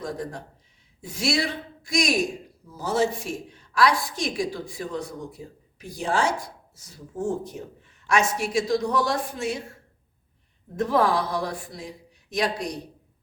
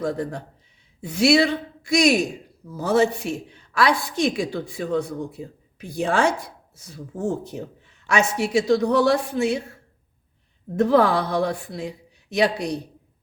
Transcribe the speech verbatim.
складена. Зірки. Молодці. А скільки тут всього звуків? П'ять звуків. А скільки тут голосних? Два голосних. Який?